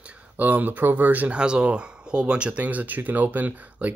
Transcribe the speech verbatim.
Um, the Pro version has a whole bunch of things that you can open, like